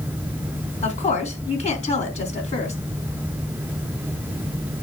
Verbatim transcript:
Of course, you can't tell it just at first.